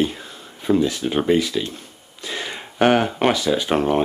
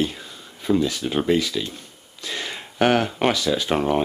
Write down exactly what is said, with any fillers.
from this little beastie. Uh, I searched online